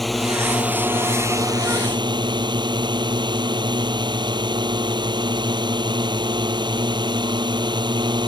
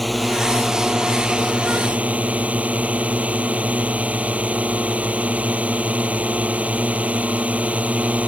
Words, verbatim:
(no speech)